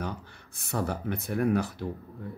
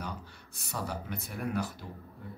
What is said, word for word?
الصدى مثلا ناخذ